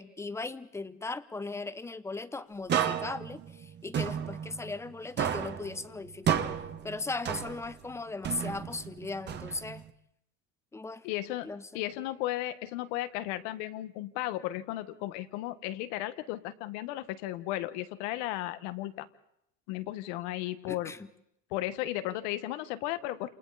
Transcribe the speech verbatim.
iba a intentar poner en el boleto modificable y que después que saliera el boleto yo lo pudiese modificar. Pero, ¿sabes? Eso no es como demasiada posibilidad, entonces... Bueno, y eso no sé. y eso no puede eso no puede acarrear también un, un pago, porque es cuando tú, como, es como es literal que tú estás cambiando la fecha de un vuelo y eso trae la, la multa, una imposición ahí por por eso, y de pronto te dicen, bueno, se puede, pero por